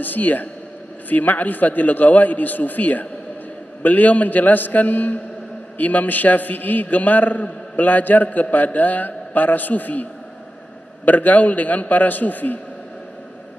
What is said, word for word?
Siyah fi ma'rifatil ghawaidi sufiyah. Beliau menjelaskan Imam Syafi'i gemar belajar kepada para sufi, bergaul dengan para sufi.